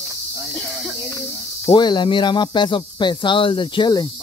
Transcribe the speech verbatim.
Uy, le mira más peso pesado el del chile.